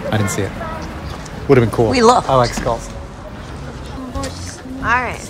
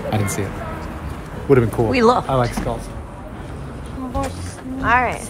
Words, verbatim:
I didn't see it. Would have been cool. We looked. I like skulls. All right.